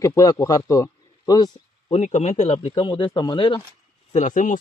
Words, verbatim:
que pueda cuajar todo. Entonces únicamente la aplicamos de esta manera, se la hacemos